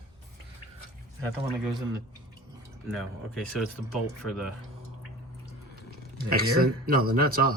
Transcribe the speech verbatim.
Is that the one that goes in the... No. Okay, so it's the bolt for the... the Excellent. No, the nut's off.